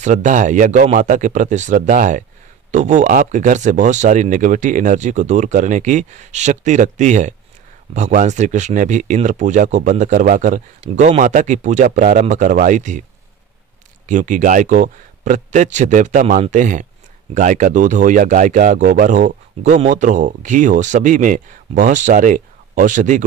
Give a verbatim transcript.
श्रद्धा है या गौ माता के प्रति श्रद्धा है तो वो आपके घर से बहुत सारी नेगेटिव एनर्जी को दूर करने की शक्ति रखती है। भगवान श्री कृष्ण ने भी इंद्र पूजा को बंद करवाकर गौ माता की पूजा प्रारंभ करवाई थी, क्योंकि गाय को प्रत्यक्ष देवता मानते हैं। गाय का दूध हो या गाय का गोबर हो, गोमूत्र हो, घी हो, सभी में बहुत सारे औषधि